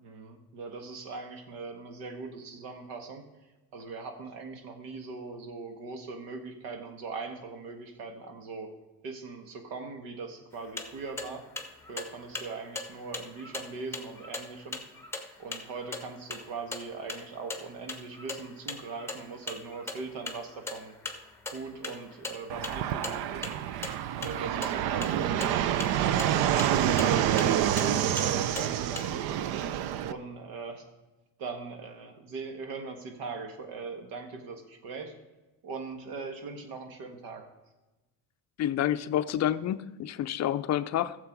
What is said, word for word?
Mhm. Ja, das ist eigentlich eine, eine sehr gute Zusammenfassung. Also wir hatten eigentlich noch nie so, so große Möglichkeiten und so einfache Möglichkeiten an so Wissen zu kommen, wie das quasi früher war. Früher konntest du ja eigentlich nur in Büchern lesen und Ähnlichem. Und heute kannst du quasi eigentlich auf unendlich Wissen zugreifen und musst halt nur filtern, was davon gut und äh, was nicht so gut ist. Also das ist und äh, dann äh, sehen, hören wir uns die Tage. Ich äh, danke dir für das Gespräch und äh, ich wünsche noch einen schönen Tag. Vielen Dank, ich habe auch zu danken. Ich wünsche dir auch einen tollen Tag.